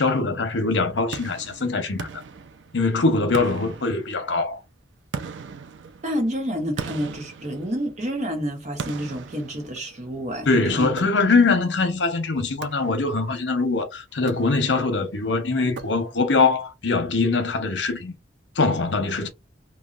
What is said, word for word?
销售的它是有两条生产线分开生产的，因为出口的标准会会比较高。但仍然能看到，就是能仍然能发现这种变质的食物哎。对，所所以说仍然能看发现这种情况，那我就很好奇，那如果它在国内销售的，比如说因为国国标比较低，那它的食品状况到底是